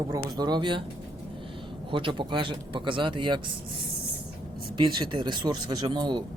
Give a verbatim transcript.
Доброго здоров'я! Хочу показати, як збільшити ресурс виживного